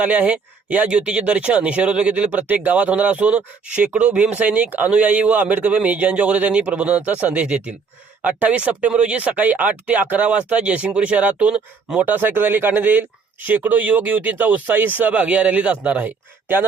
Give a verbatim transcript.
आले आहे। या ज्योतीचे दर्शन शहर तालुक्यातील प्रत्येक गावात होणार असून शेकडो भीमसैनिक अनुयायी व आंबेडकर प्रेमी जनजागृती प्रबोधनाचा संदेश देतील। अठ्ठावीस सप्टेंबर रोजी सकाळी आठ ते अकरा वाजता जयसिंगपूर शहरातून मोटारसायकल रॅली काढण्यात येईल। शेकडो युवक युवतींचा उत्साही सहभाग या रॅलीत असणार आहे।